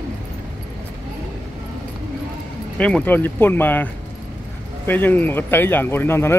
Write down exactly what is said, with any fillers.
ペンもと日本まペンもたいやんこれなんだね